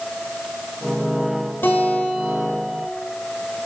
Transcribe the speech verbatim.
(no speech)